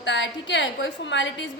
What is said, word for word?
ठीक है, कोई फॉर्मेलिटीज